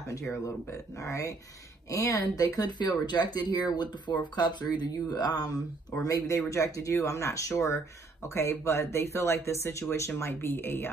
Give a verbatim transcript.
happened here a little bit, all right? And they could feel rejected here with the Four of Cups, or either you, um, or maybe they rejected you. I'm not sure, okay? But they feel like this situation might be a